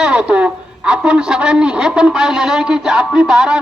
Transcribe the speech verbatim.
होतो. आपण सगळ्यांनी हे पण पाहिलेलं आहे की आपली बारा